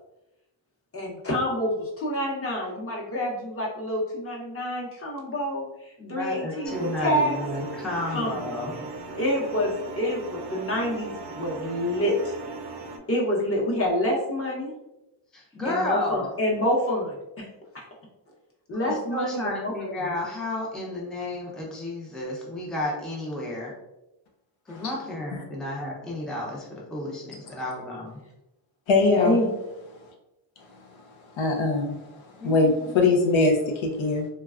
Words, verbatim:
And combos was two ninety-nine. You might have grabbed you like a little two ninety-nine combo, three eighteen tax combo. It was, it was, the nineties was lit. It was lit. We had less money, girl, and more fun. And more fun. Less I'm money. Trying to figure out how in the name of Jesus we got anywhere. Because my parents did not have any dollars for the foolishness that I was on. Hey, y'all. Uh-uh. Wait for these meds to kick in.